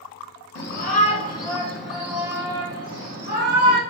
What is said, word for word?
(no speech)